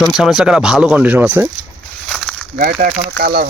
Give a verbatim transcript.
সামনের চাকাটা ভালো কন্ডিশন আছে, গাড়িটা এখনো কালার